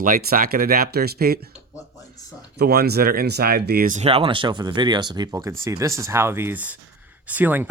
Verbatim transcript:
light socket adapters, Pete? What light socket? The ones that are inside these. Here, I want to show for the video so people can see. This is how these ceiling